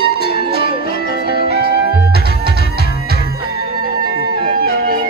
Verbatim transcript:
(no speech)